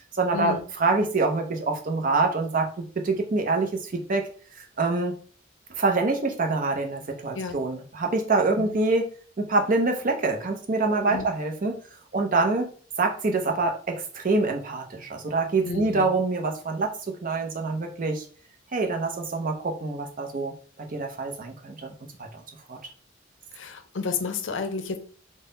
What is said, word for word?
sondern da Mhm. frage ich sie auch wirklich oft um Rat und sage: „Du, bitte gib mir ehrliches Feedback. Ähm, verrenne ich mich da gerade in der Ja. Situation? Habe ich da Mhm. irgendwie 'n paar blinde Flecke? Kannst du mir da mal Mhm. weiterhelfen?“ Und dann sagt sie das aber extrem empathisch. Also, da geht's nie Mhm. darum, mir was vor 'n Latz zu knallen, sondern wirklich: „Hey, dann lass uns doch mal gucken, was da so bei dir der Fall sein könnte“ und so weiter und so fort. Und was machst du eigentlich jetzt